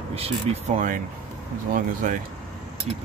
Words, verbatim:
we should be fine as long as I